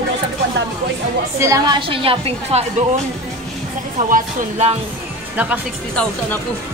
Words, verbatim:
Sabi ko, ang dami ko ay awa. Sila nga siya yaping sa doon. Sa Watson lang. Naka sixty thousand ako.